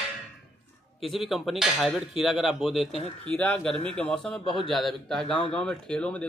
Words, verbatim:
किसी भी कंपनी का हाइब्रिड खीरा अगर आप बो देते हैं, खीरा गर्मी के मौसम में बहुत ज़्यादा बिकता है। गांव गांव में ठेलों में